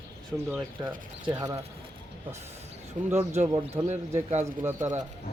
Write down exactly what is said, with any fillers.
সুন্দর একটা চেহারা, সৌন্দর্য বর্ধনের যে কাজগুলো তারা